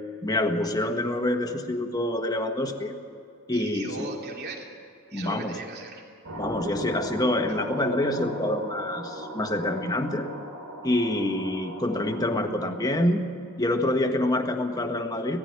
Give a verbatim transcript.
Mira, lo pusieron de nueve de sustituto de Lewandowski y... Dio, dio nivel. Y eso vamos, es lo que tenía que hacer. Vamos, y así, ha sido, en la Copa del Rey ha sido el jugador más, más determinante. Y contra el Inter marcó también. Y el otro día que no marca contra el Real Madrid,